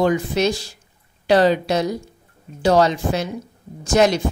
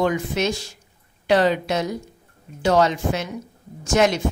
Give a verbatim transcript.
goldfish, turtle, dolphin, jellyfish.